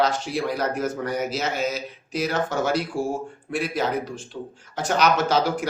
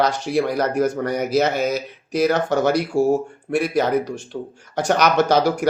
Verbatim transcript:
राष्ट्रीय महिला दिवस मनाया गया है तेरह फरवरी को मेरे प्यारे दोस्तों। अच्छा आप बता दो कि